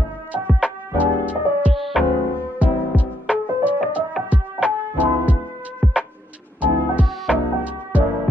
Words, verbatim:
(no speech)